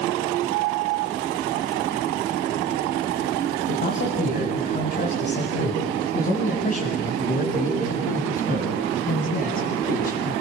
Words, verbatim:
Also appeared, in contrast to Saint Philip, was only a freshman in the European